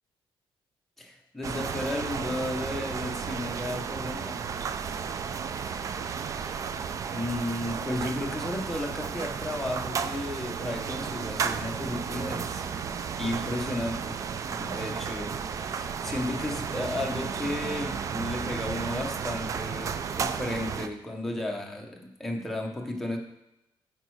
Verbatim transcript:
Desde afuera del mundo de- del cine real, por ejemplo. Mm, pues yo creo que sobre todo la cantidad de trabajo que trae consigo hacer una película es impresionante. De hecho, siento que es a- algo que le pega a uno bastante de frente cuando ya entra un poquito en,